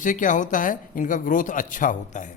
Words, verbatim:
इससे क्या होता है, इनका ग्रोथ अच्छा होता है।